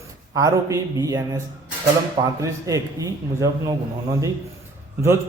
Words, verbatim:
આરોપી બીએનએસ કલમ પાંત્રીસ એક ઈ મુજબનો ગુનો નોંધી જોધપુર